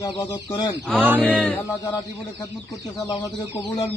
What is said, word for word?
ইবাদত করেন। আমিন। আল্লাহ যারা জীবনে খেদমত করতেছে আল্লাহ আমাদেরকে কবুল